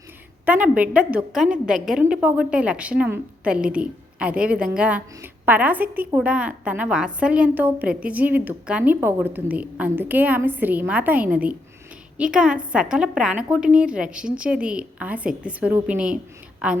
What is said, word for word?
తన బిడ్డ దుఃఖాన్ని దగ్గరుండి పోగొట్టే లక్షణం తల్లిది. అదేవిధంగా పరాశక్తి కూడా తన వాత్సల్యంతో ప్రతి జీవి దుఃఖాన్ని పోగొడుతుంది. అందుకే ఆమె శ్రీమాత అయినది. ఇక సకల ప్రాణకోటిని రక్షించేది ఆ శక్తి స్వరూపిణి.